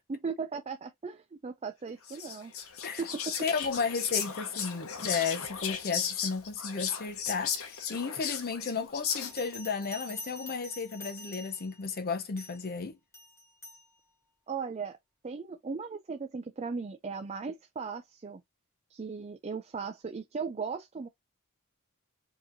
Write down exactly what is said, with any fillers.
Não faça isso não. Você tem alguma receita, assim, eh, você falou que essa você não conseguiu acertar, e infelizmente eu não consigo te ajudar nela, mas tem alguma receita brasileira, assim, que você gosta de fazer aí? Olha, tem uma receita, assim, que pra mim é a mais fácil que eu faço e que eu gosto